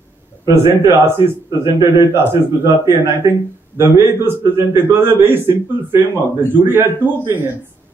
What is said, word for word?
presented, Ashish presented it, Ashish Gujrati, and I think the way it was presented, it was a very simple framework. The jury had two opinions.